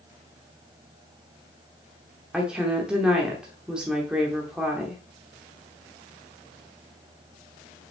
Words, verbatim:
"I cannot deny it," was my grave reply.